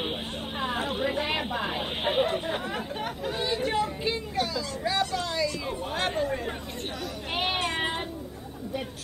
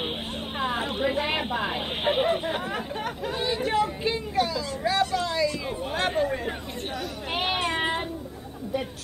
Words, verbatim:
Uh, rabbi. Ejo Kingo, Rabbi Labowitz. And the